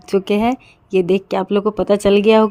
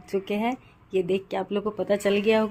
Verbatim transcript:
चुके हैं। ये देख के आप लोग को पता चल गया होगा।